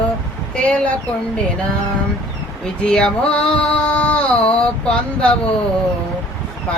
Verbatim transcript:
తేలకుండిన విజయము పొందవు.